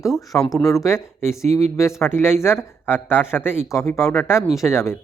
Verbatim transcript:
কিন্তু সম্পূর্ণরূপে এই সিউইড বেস ফার্টিলাইজার আর তার সাথে এই কফি পাউডারটা মিশে যাবে।